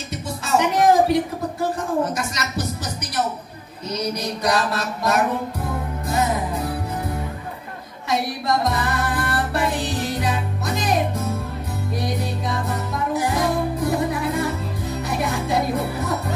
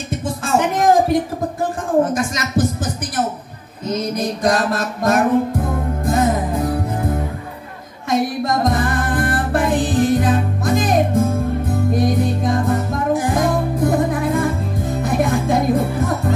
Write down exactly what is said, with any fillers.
Tipus au. Kan ya pilih ke bekal kau. Kas lapus pastinya. Ini gamak baru. Hai baba baina. Oke. Ini gamak baru. Ayah dari